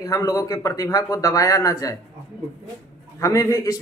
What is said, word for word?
हम लोगों के प्रतिभा को दबाया ना जाए, हमें भी इस